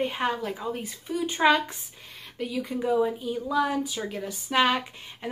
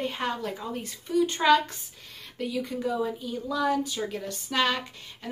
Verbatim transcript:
They have like all these food trucks that you can go and eat lunch or get a snack. And